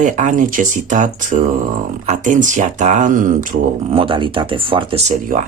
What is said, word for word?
a necesitat uh, atenția ta într-o modalitate foarte serioasă.